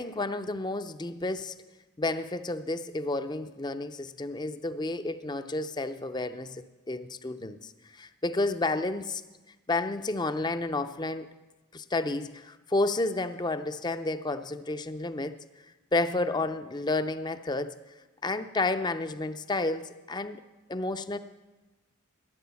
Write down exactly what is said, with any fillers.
I think one of the most deepest benefits of this evolving learning system is the way it nurtures self-awareness in students, because balance, balancing online and offline studies forces them to understand their concentration limits, preferred on learning methods, and time management styles, and emotional